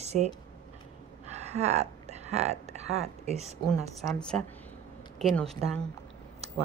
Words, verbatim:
dice hat, hat, hat. Es una salsa que nos dan